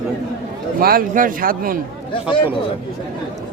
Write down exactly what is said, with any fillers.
মাল সাত মন সাত মন হবে।